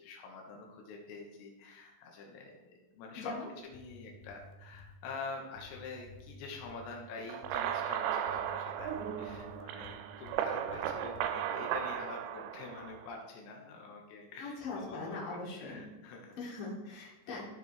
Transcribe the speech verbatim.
একটু সমাধানও খুঁজে পেয়েছি। আসলে মানে যেমন? সবকিছু নিয়েই একটা আ আসলে কি যে সমাধানটা এই জিনিসটা হচ্ছে যে আপনার সাথে আমি মানে খুব খারাপ লাগছিল। মানে এটা নিয়ে আলাপ করতে মানে পারছি না। আমাকে আচ্ছা, তো আচ্ছা। না অবশ্যই। টা